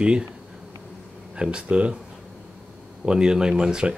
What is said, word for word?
Hamster, one year, nine months, right?